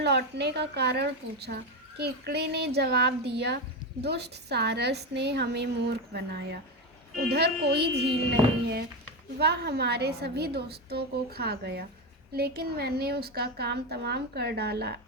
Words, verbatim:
लौटने का कारण पूछा। केकड़े ने जवाब दिया, दुष्ट सारस ने हमें मूर्ख बनाया। उधर कोई झील नहीं है, वह हमारे सभी दोस्तों को खा गया, लेकिन मैंने उसका काम तमाम कर डाला।